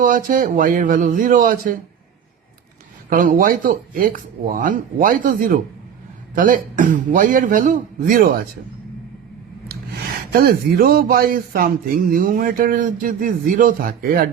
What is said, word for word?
আছে, ওয়াই এর value zero আছে, কারণ ওয়াই তো এক্স ওয়ান, ওয়াই তো জিরো, তাহলে ওয়াই এর ভ্যালু জিরো আছে। তাহলে জিরো বাই সামথিং নিউমারেটরে যদি জিরো থাকে আর